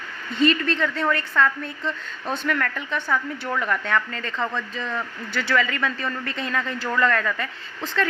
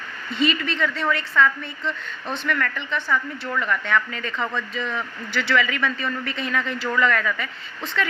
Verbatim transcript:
Heat भी करते हैं और एक साथ में एक उसमें मेटल का साथ में जोड़ लगाते हैं। आपने देखा होगा जो जो ज्वेलरी बनती है उनमें भी कहीं ना कहीं जोड़ लगाया जाता है। उसका